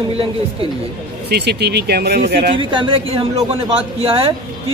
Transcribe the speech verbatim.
मिलेंगे इसके लिए सीसीटीवी कैमरे वगैरह सीसीटीवी कैमरे की हम लोगों ने बात किया है कि